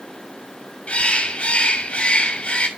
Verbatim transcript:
(no speech)